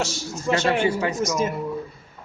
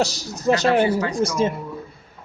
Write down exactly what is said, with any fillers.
Zgłaszałem ustnie.